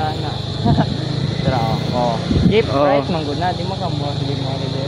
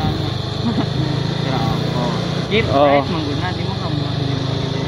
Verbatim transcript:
Pero oh, gift right mangguna di mo kamuha di mo